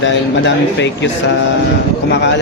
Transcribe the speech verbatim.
Dahil madaming fake news sa kumakaalam